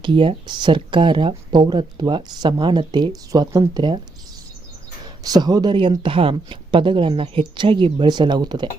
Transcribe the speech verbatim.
ರಾಜಕೀಯ ಸರ್ಕಾರ ಪೌರತ್ವ ಸಮಾನತೆ ಸ್ವಾತಂತ್ರ್ಯ ಸಹೋದರಿಯಂತಹ ಪದಗಳನ್ನು ಹೆಚ್ಚಾಗಿ ಬಳಸಲಾಗುತ್ತದೆ.